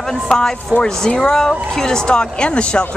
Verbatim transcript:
seven five four zero, cutest dog in the shelter.